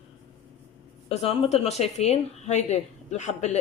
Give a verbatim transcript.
اذا مثل ما شايفين هيدي الحبة اللي